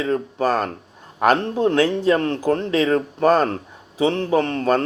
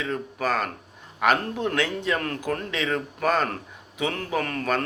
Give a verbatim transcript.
இருப்பான், அன்பு நெஞ்சம் கொண்டிருப்பான், துன்பம் வந்து